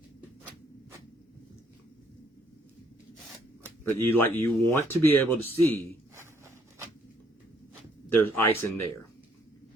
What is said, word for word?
But you like you want to be able to see there's ice in there.